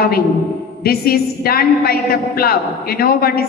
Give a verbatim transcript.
This is done by the plow. You know what is